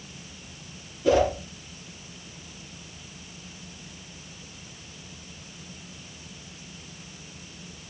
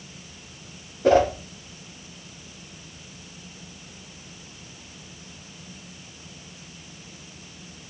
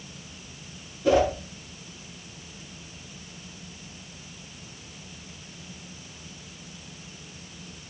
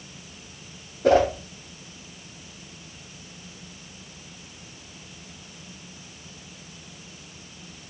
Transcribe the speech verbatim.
(no speech)